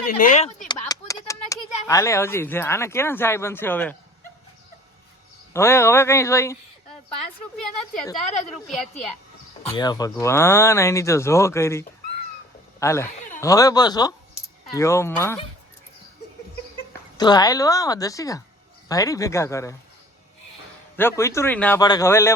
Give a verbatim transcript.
લે બાપુજી તમને ખીજા હાલે હજી આને કેને ચાય બનશે હવે હવે હવે કઈ જોઈ પાંચ રૂપિયા નથી ચાર જ રૂપિયા થયા યા ભગવાન એની તો જો કરી હાલે હવે બસ હો યો માં તો હાલ હો દસિકા ભાઈરી ભેગા કરે જો કુતરું ના પડે હવે લે